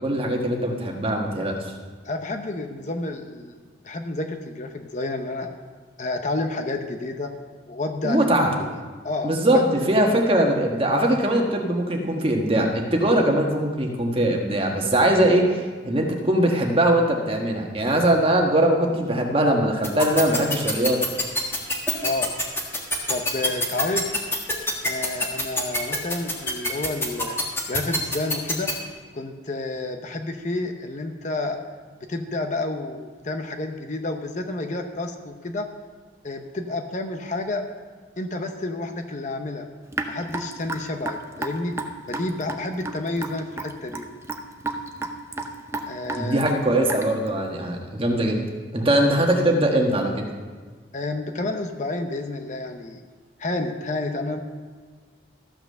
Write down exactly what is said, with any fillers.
كل الحاجات اللي انت بتحبها ما تقلقش. انا بحب نظام ال... بحب مذاكره الجرافيك ديزاين، ان انا اتعلم حاجات جديده وابدا. متعه. اه بالظبط، وابدا. فيها فكره الابداع. على فكره كمان الطب ممكن يكون فيه ابداع، التجاره كمان ممكن يكون فيها ابداع، بس عايزه ايه؟ ان انت تكون بتحبها وانت بتعملها. يعني مثلا انا التجاره ما كنتش بحبها لما دخلتها، لان انا ما بحبش الرياضه. اه طب انت عارف، آه انا مثلا اللي هو الجرافيك ديزاين وكده، كنت آه بحب فيه اللي انت بتبدع بقى وبتعمل حاجات جديده، وبالذات لما يجيلك تاسك وكده، آه بتبقى بتعمل حاجه انت بس لوحدك اللي عاملها، محدش تاني شبهك، فاهمني؟ فدي بحب التميز انا في الحته دي. دي آه حاجه كويسه برضه، يعني جامده جدا. انت امتحاناتك هتبدا امتى على كده؟ آه كمان اسبوعين باذن الله يعني. هانت هانت انا